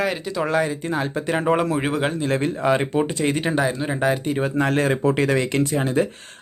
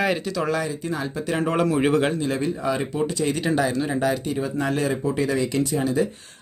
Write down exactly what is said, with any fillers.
ആയിരത്തി തൊള്ളായിരത്തി നാൽപ്പത്തിരണ്ടോളം ഒഴിവുകൾ നിലവിൽ റിപ്പോർട്ട് ചെയ്തിട്ടുണ്ടായിരുന്നു. രണ്ടായിരത്തി ഇരുപത്തിനാലിൽ റിപ്പോർട്ട് ചെയ്ത വേക്കൻസിയാണിത്.